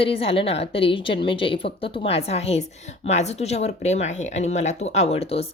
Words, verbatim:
जरी झालं ना तरी जन्मेजय फक्त तू माझा आहेस, माझं तुझ्यावर प्रेम आहे आणि मला तू आवडतोस.